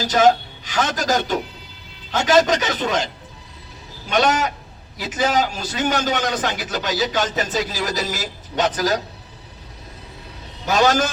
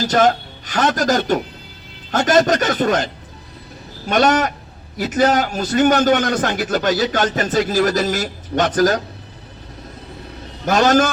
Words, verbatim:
हात धरतो, हा काय प्रकार सुरू आहे? मला इथल्या मुस्लिम बांधवांना सांगितलं पाहिजे. काल त्यांचं एक निवेदन मी वाचलं. भावांनो,